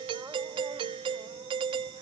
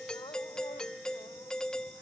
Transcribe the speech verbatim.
(no speech)